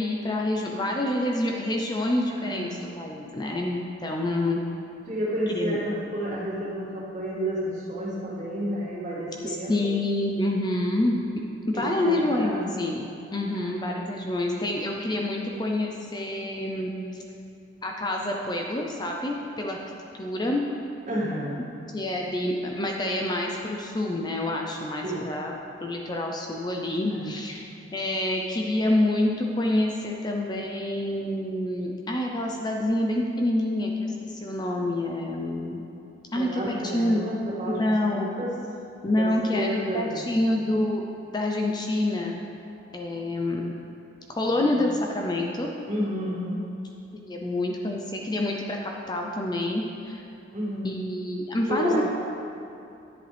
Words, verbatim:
ir pra regi várias regi regiões diferentes do país, né, então Tu ia conhecer a e cultura, a região do Campanha das Missões também, né, em Bardecena. Sim, uhum. Eles Várias têm regiões, lá assim, uhum, várias regiões. Tem eu queria muito conhecer a Casa Pueblo, sabe, pela arquitetura, Aham. que é ali mas daí é mais para o sul, né, eu acho, mais Sim. pra para o litoral sul ali. Aham. Eh, queria muito conhecer também ai, aquela cidadezinha bem pequenininha que eu esqueci o nome, eh, ai, que é Granada pertinho Granada, Tomar de não, Cascais, não, que é ali Brasileiro. pertinho do da Argentina, eh, Colônia del Sacramento. Uhum. Queria muito conhecer, queria muito ir pra capital também, Uhum. e vários